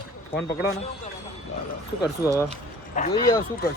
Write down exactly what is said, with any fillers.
phone પકડો ને શું કરશું હવે જોઈએ શું કરશું